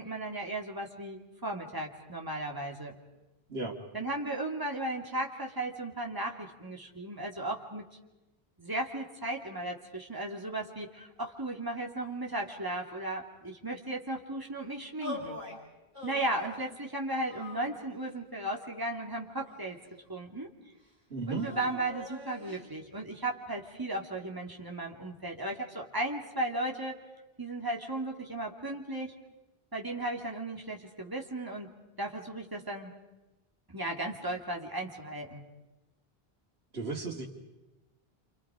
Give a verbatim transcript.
man dann ja eher sowas wie vormittags normalerweise. Ja. Dann haben wir irgendwann über den Tag verteilt so ein paar Nachrichten geschrieben, also auch mit sehr viel Zeit immer dazwischen, also sowas wie, ach du, ich mache jetzt noch einen Mittagsschlaf oder ich möchte jetzt noch duschen und mich schminken. Oh oh. Naja, und letztlich haben wir halt um neunzehn Uhr sind wir rausgegangen und haben Cocktails getrunken. Mhm. Und wir waren beide super glücklich. Und ich habe halt viel auch solche Menschen in meinem Umfeld. Aber ich habe so ein, zwei Leute, die sind halt schon wirklich immer pünktlich. Bei denen habe ich dann irgendwie ein schlechtes Gewissen und da versuche ich das dann ja ganz doll quasi einzuhalten. Du wirst es nicht